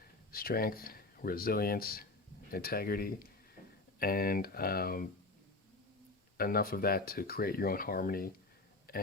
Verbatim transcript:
strength, resilience, integrity, and um, enough of that to create your own harmony